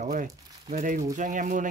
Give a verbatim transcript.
ơi, về đầy đủ cho anh em luôn anh